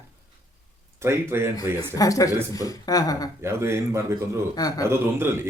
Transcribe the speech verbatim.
Try try and try ಅಷ್ಟೇ, very simple. ಯಾವುದು ಏನು ಮಾಡಬೇಕು ಅಂದ್ರೂ ಯಾವುದಾದ್ರು ಒಂದರಲ್ಲಿ